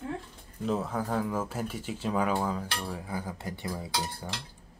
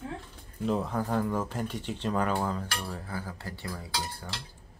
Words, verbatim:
응? 너 항상 너 팬티 찍지 말라고 하면서 왜 항상 팬티만 입고 있어?